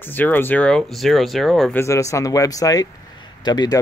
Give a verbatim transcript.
zero zero zero zero or visit us on the website w w w